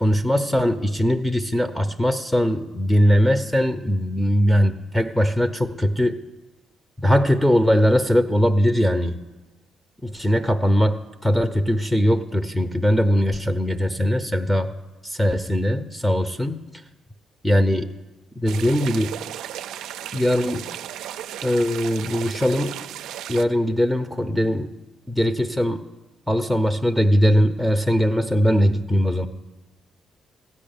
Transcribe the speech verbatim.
konuşmazsan, içini birisine açmazsan, dinlemezsen yani tek başına çok kötü, daha kötü olaylara sebep olabilir yani. İçine kapanmak kadar kötü bir şey yoktur çünkü ben de bunu yaşadım geçen sene Sevda sayesinde sağ olsun. Yani dediğim gibi yarın e, buluşalım, yarın gidelim, ko- dedim, gerekirse halı saha maçına da gidelim. Eğer sen gelmezsen ben de gitmeyeyim o zaman.